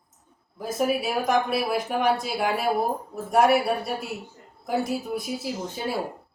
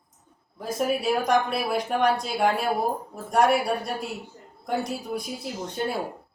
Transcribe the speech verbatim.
वैसली देवतापुढे वैष्णवांचे गाणे हो, उद्गारे गर्जती कंठी तुळशीची भूषणे हो.